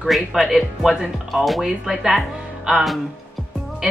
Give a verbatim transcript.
great, but it wasn't always like that. Um,